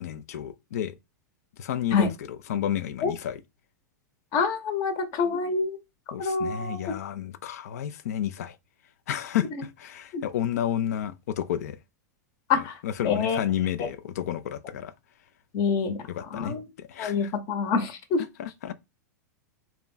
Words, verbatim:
年長で、でさんにんいるんですけど、さんばんめが今にさい。ああ、まだ可愛い。そうですね。いやー、可愛いですね、にさい。女女男で、あ、それもね、えー、さんにんめで男の子だったから、いいな。よかったねって。そういうパターン。